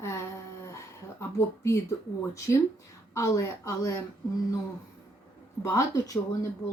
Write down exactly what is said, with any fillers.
або під очі, але, але ну, багато чого не було.